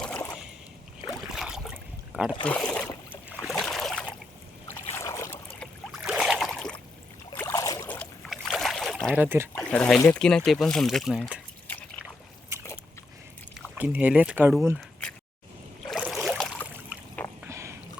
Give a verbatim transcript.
काढते. काय राहतील राहिलेत की नाही ते पण समजत नाहीत की नेलेत काढून.